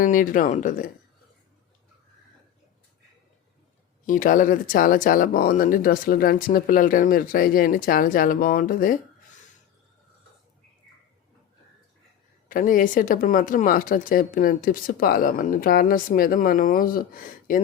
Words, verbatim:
నీట్గా ఉంటుంది. ఈ కాలర్ అయితే చాలా చాలా బాగుందండి. డ్రెస్సులు కానీ చిన్నపిల్లలకైనా మీరు ట్రై చేయండి, చాలా చాలా బాగుంటుంది. కానీ వేసేటప్పుడు మాత్రం మాస్టర్ చెప్పిన టిప్స్ ఫాలో అవ్వండి. కార్నర్స్ మీద మనము